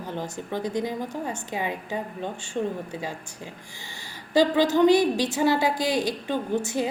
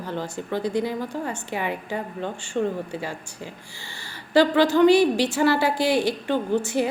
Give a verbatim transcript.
ভালো আছি। প্রতিদিনের মতো আজকে আরেকটা ব্লগ শুরু হতে যাচ্ছে। তো প্রথমেই বিছানাটাকে একটু গুছিয়ে